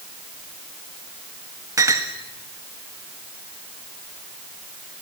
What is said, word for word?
(no speech)